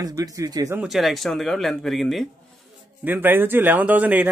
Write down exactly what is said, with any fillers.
Beats use చేసాం. ముత్యాలు extra ఉంది కాబట్టి లెంత్ పెరిగింది. దీని ప్రైస్ వచ్చి లెవెన్ థౌసండ్ ఎయిట్